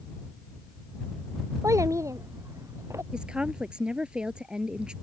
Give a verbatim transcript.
Hola, miren. His conflicts never fail to end in